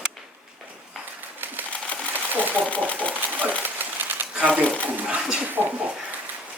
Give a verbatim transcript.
가볍구만.